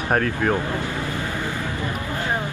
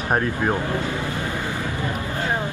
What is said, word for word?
How do you feel?